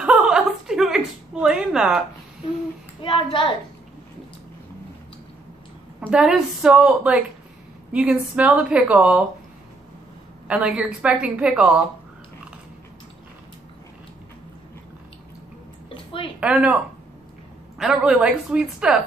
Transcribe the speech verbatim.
How else do you explain that? Mm, yeah, it does. That is so, like, you can smell the pickle, and, like, you're expecting pickle. It's sweet. I don't know. I don't really like sweet stuff.